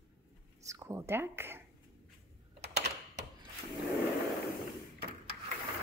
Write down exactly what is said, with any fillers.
It's a cool deck.